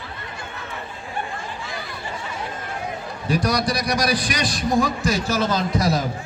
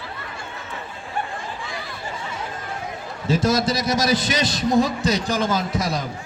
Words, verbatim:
দ্বিতীয়ার্ধের একেবারে শেষ মুহূর্তে চলমান খেলা।